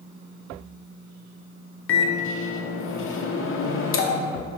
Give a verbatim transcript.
(no speech)